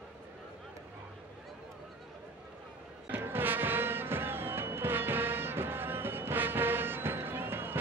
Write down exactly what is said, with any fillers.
(no speech)